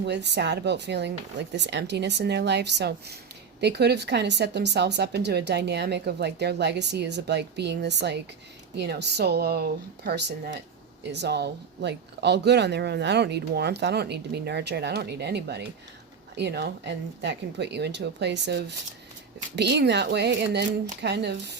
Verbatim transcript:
with sad about feeling like this emptiness in their life. So they could have kind of set themselves up into a dynamic of like their legacy is of like being this like, you know, solo person that is all like all good on their own. I don't need warmth. I don't need to be nurtured. I don't need anybody, you know, and that can put you into a place of being that way and then kind of